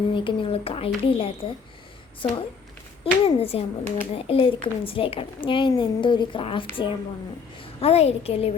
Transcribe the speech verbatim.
എനിക്ക് നിങ്ങൾക്ക് ഐഡിയ ഇല്ലാത്തത്. സോ ഇനി എന്താ ചെയ്യാൻ പോകുന്നത് പറഞ്ഞാൽ എല്ലാവർക്കും മനസ്സിലാക്കണം ഞാൻ ഇന്ന് എന്തോ ഒരു ക്രാഫ്റ്റ് ചെയ്യാൻ പോകുന്നത്. അതായിരിക്കുമല്ലോ